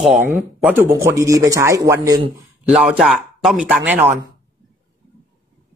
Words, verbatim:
ของวัตถุมงคลดีๆไปใช้วันหนึ่งเราจะต้องมีตังค์แน่นอน